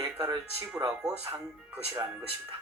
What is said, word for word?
대가를 지불하고 산 것이라는 것입니다.